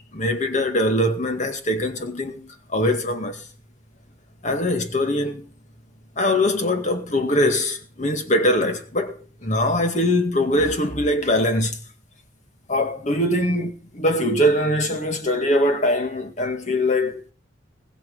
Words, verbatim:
Maybe the development has taken something away from us. As a historian, I always thought the progress means better life, but now I feel progress should be like balance. Uh, do you think the future generation will study our time and feel like